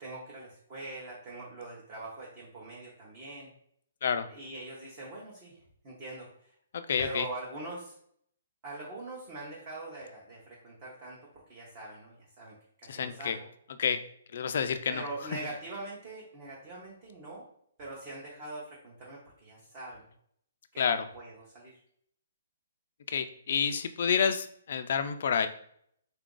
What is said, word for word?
tengo que ir a la escuela, tengo lo del trabajo de tiempo medio también. Claro. Y ellos dicen: "Bueno, sí, entiendo". Okey, Pero okey. algunos algunos me han dejado de de frecuentar tanto porque ya saben, ¿no? Ya saben que Sí casi no saben que salgo. okey, que les vas a decir que no. Pero negativamente negativamente no, pero sí han dejado de frecuentarme porque ya saben que no Claro. puedo salir. Okey, y si pudieras, eh, darme por ahí